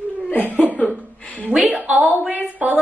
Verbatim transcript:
We always follow